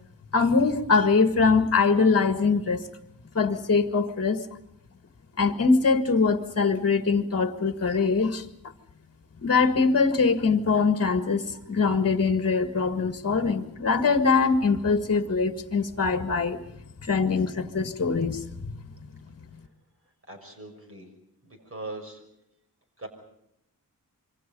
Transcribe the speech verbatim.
A move away from idolizing risk for the sake of risk and instead towards celebrating thoughtful courage, where people take informed chances grounded in real problem solving rather than impulsive leaps inspired by trending success stories. Absolutely. Because